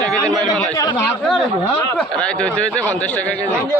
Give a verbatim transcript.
টাকা KG mile ফেলাইছে রাইত হইতে হইতে পঞ্চাশ টাকা কেজি।